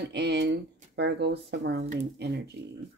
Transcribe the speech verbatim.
in Virgo surrounding energy.